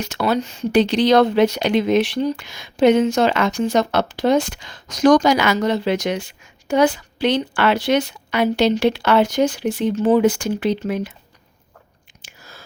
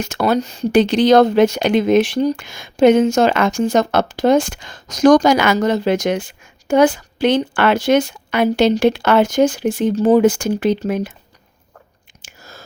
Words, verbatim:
based on degree of ridge elevation, presence or absence of upthrust, slope and angle of ridges. Thus, plain arches and tented arches receive more distant treatment.